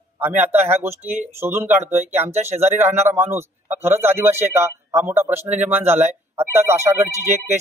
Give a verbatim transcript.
आम्ही आता ह्या गोष्टी शोधून काढतोय की आमच्या शेजारी राहणारा माणूस हा खरंच आदिवासी आहे का, हा मोठा प्रश्न निर्माण झालाय. आत्ताच आशागडची जी एक केस